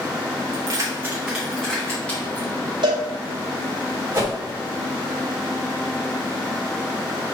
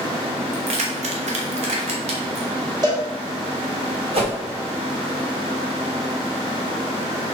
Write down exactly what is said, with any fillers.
(no speech)